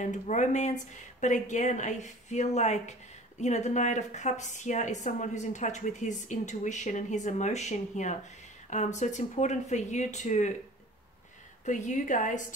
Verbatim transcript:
and romance. But again, I feel like, you know, the Knight of Cups here is someone who's in touch with his intuition and his emotion here. Um, so it's important for you to, for you guys